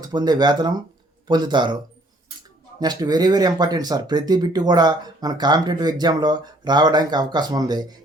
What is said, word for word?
పొందే వేతనం పొందుతారు. Next very very important sir, ప్రతి బిట్టు కూడా మన కాంపిటేటివ్ ఎగ్జామ్లో రావడానికి అవకాశం ఉంది.